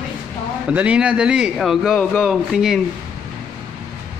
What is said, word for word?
Dali na, dali. Oh, go, go. Tingin.